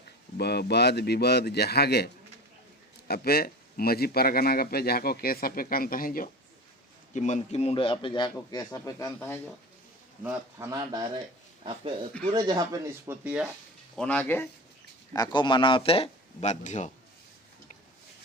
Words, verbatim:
बाद विवाद जहाँ गे आपे मजी पारगाना पे जहाँ को केस आपे कान तहें जो कि मनकी मुंडे आपे जहाँ को केस आपे कान तहें जो ना थाना डायरेक्ट आपे अतुरे जहाँ पे निष्पत्तिया ओनागे आको मानावते बाध्य।